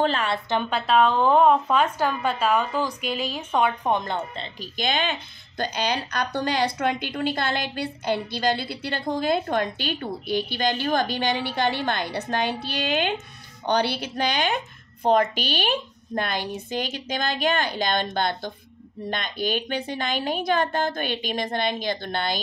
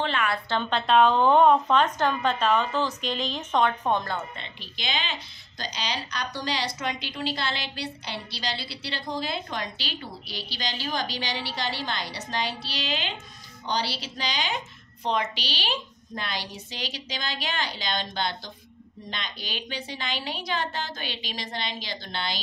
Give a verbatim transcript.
Last term पता हो और फर्स्ट टर्म पता हो तो उसके लिए ये शॉर्ट फॉर्मूला होता है, ठीक है। तो एन, अब तुम्हें एस ट्वेंटी टू निकाला है, इट मीन्स एन की वैल्यू कितनी रखोगे, ट्वेंटी टू। ए की वैल्यू अभी मैंने निकाली माइनस नाइन्टी एट और ये कितना है फोर्टी नाइन, इससे कितने बार गया इलेवन बार, तो ना एट में से नाइन नहीं जाता तो एटीन में से नाइन गया तो नाइन।